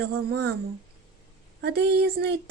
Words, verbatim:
Його маму. А де її знайти?